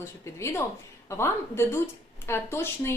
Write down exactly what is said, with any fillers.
Лише під відео вам дадуть точний